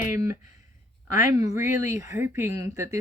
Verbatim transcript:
I'm, I'm really hoping that this